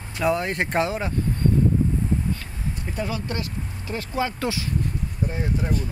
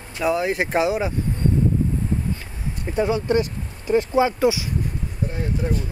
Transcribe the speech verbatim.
lavadora y secadora. Estas son tres, tres cuartos. tres, tres, uno.